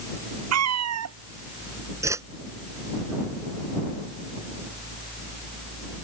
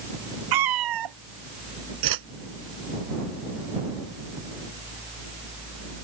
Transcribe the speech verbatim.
(no speech)